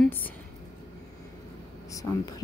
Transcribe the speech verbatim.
So I'm putting